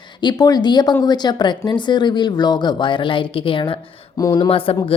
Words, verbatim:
ഇപ്പോൾ ദിയ പങ്കുവച്ച pregnancy reveal vlog വൈറലായിരിക്കുകയാണ്. മൂന്ന് മാസം